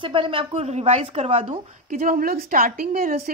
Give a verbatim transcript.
सबसे पहले मैं आपको रिवाइज करवा दूं कि जब हम लोग स्टार्टिंग में